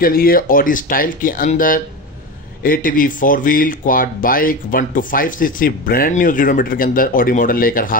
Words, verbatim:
के लिए Audi style के अंदर ATV four wheel quad bike one two five CC brand mu zero metre के अंदर ऑडी मॉडल लेकर हाथ